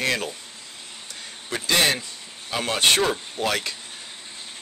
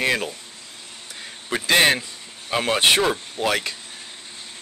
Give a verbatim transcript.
handle. But then I'm not sure, like